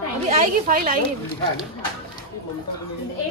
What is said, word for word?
अभी आएगी फाइल आएगी।